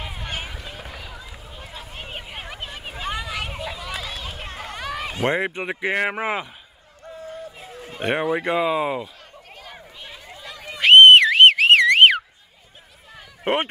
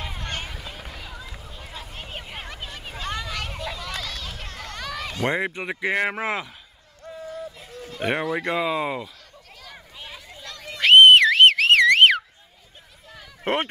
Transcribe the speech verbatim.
Wave to the camera. There we go.